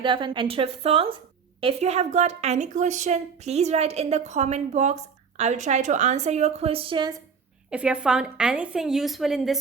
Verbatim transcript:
and thrift songs. If you have got any question, please write in the comment box. I will try to answer your questions. If you have found anything useful in this